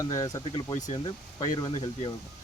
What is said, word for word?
அந்த சத்துக்கள் போய் சேர்ந்து பயிர் வந்து ஹெல்த்தியாக இருக்கும்.